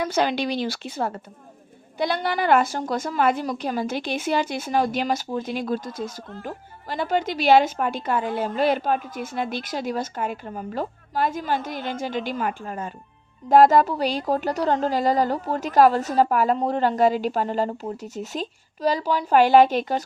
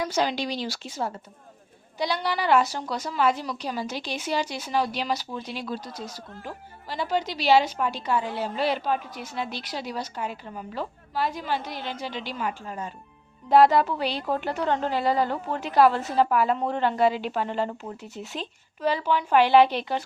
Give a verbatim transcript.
Seven TV న్యూస్కి స్వాగతం. తెలంగాణ రాష్ట్రం కోసం మాజీ ముఖ్యమంత్రి కేసీఆర్ చేసిన ఉద్యమ స్ఫూర్తిని గుర్తు చేసుకుంటూ వనపర్తి బీఆర్ఎస్ పార్టీ కార్యాలయంలో ఏర్పాటు చేసిన దీక్షా దివస్ కార్యక్రమంలో మాజీ మంత్రి నిరంజన్ రెడ్డి మాట్లాడారు. దాదాపు వెయ్యి కోట్లతో రెండు నెలలలో పూర్తి కావాల్సిన పాలమూరు రంగారెడ్డి పనులను పూర్తి చేసి twelve point five lakh acres